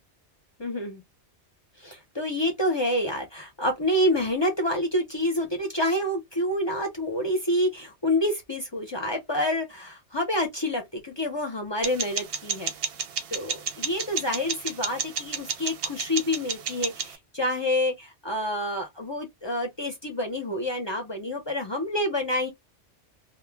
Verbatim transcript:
हुँ, हुँ। तो ये तो है यार, अपनी मेहनत वाली जो चीज़ होती है ना, चाहे वो क्यों ना थोड़ी-सी उन्नीस बीस हो जाए, पर हमें अच्छी लगती है क्योंकि वो हमारे मेहनत की है। तो ये तो ज़ाहिर-सी बात है कि उसकी एक खुशी भी मिलती है, चाहे अ, वो अ, टेस्टी बनी हो या ना बनी हो, पर हमने बनाई